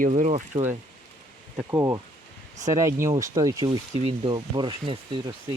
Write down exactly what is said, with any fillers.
Вирощували такого середньої устойчивості він до борошнистої роси.